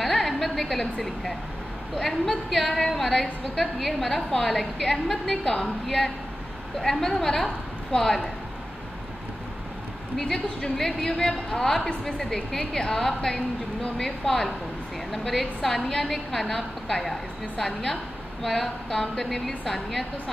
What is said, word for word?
हमारा अहमद ने कलम से लिखा है। तो अहमद क्या है हमारा इस वक्त, ये हमारा फ़ाल है क्योंकि अहमद ने काम किया है, तो अहमद हमारा फ़ाल है। नीचे कुछ जुमले दिए हुए, अब आप इसमें से देखें कि आपका इन जुमलों में फ़ाल कौन से हैं। नंबर एक, सानिया ने खाना पकाया, इसमें सानिया हमारा काम करने वाली सानिया, तो